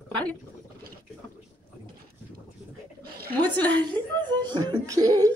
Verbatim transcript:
Muito nariz. Ok.